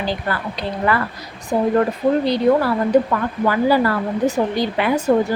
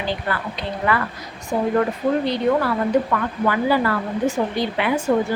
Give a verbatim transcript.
பண்ணிக்கலாம். ஓகேங்களா? ஸோ இதோட ஃபுல் வீடியோ நான் வந்து பார்ட் ஒன்னில் நான் வந்து சொல்லியிருப்பேன். ஸோ இது